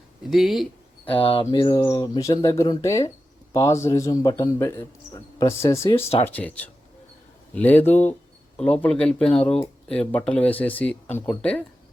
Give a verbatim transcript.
ఇది మీరు మిషన్ దగ్గర ఉంటే పాజ్ రిజ్యూమ్ బటన్ ప్రెస్ చేసి స్టార్ట్ చేయొచ్చు. లేదు లోపలికి వెళ్ళిపోయినారు బట్టలు వేసేసి అనుకుంటే